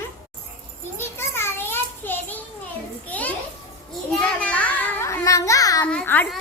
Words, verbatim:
இங்க நிறைய செடிங்க இருக்கு. இதெல்லாம் நாங்க